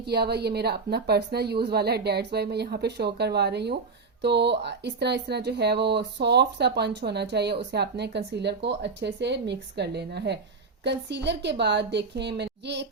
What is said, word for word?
किया हुआ, ये मेरा अपना पर्सनल यूज़ वाला है, डेट्स वाई मैं यहाँ पे शो करवा रही हूँ। तो इस तरह इस तरह जो है वो सॉफ्ट सा पंच होना चाहिए, उसे आपने कंसीलर को अच्छे से मिक्स कर लेना है। कंसीलर के बाद देखें मैंने ये